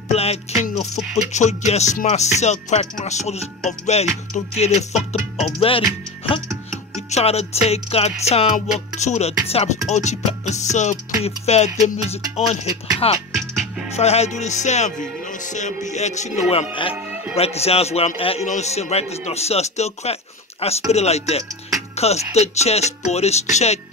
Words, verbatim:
Black king of football choice, yes, myself. Crack my soldiers already. Don't get it fucked up already, huh? We try to take our time, walk to the top. O G Pepper Supreme, fed the music on hip hop. So I had to do the sound view, you know what I'm saying? B X, you know where I'm at. Rikers Island's where I'm at, you know what I'm saying? Rikers don't sell, still crack. I spit it like that. Cause the chessboard is check.